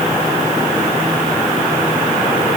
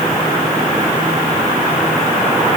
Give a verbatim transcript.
(no speech)